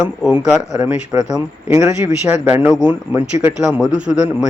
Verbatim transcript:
ओंकार रमेश प्रथम, इंग्रजी विषयात ब्याण्णव गुण, मंचिकटला मधुसूदन